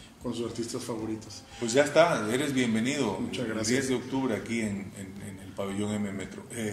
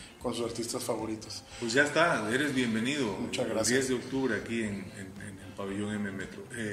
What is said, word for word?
con sus artistas favoritos. Pues ya está, eres bienvenido. Muchas gracias. El diez de octubre aquí en, en, en el Pabellón M Metro. Eh,